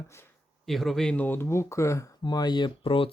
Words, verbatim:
ігровий ноутбук має процесор